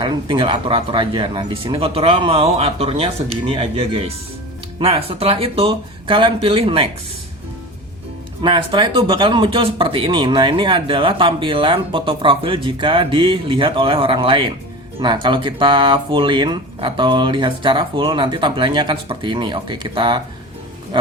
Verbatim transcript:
Kalian tinggal atur-atur aja. Nah, di sini Corel mau aturnya segini aja, guys. Nah, setelah itu kalian pilih next. Nah, setelah itu bakalan muncul seperti ini. Nah, ini adalah tampilan foto profil jika dilihat oleh orang lain. Nah, kalau kita fullin atau lihat secara full, nanti tampilannya akan seperti ini. Oke, kita